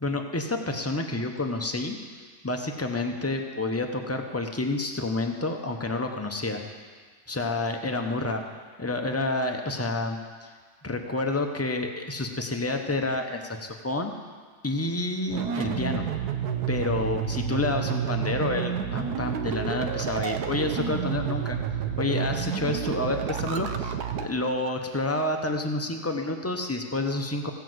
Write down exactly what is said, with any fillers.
Bueno, esta persona que yo conocí básicamente podía tocar cualquier instrumento aunque no lo conociera. O sea, era muy raro. Era, era, o sea, recuerdo que su especialidad era el saxofón y el piano. Pero si tú le dabas un pandero, él pam, pam, de la nada empezaba a ir. Oye, ¿has tocado el pandero? Nunca. Oye, ¿has hecho esto? A ver, préstamelo. Lo exploraba tal vez unos cinco minutos y después de esos cinco